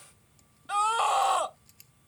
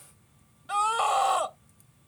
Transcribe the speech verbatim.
(no speech)